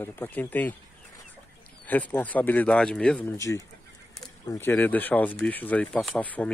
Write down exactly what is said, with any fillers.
Para quem tem responsabilidade mesmo de não querer deixar os bichos aí passar fome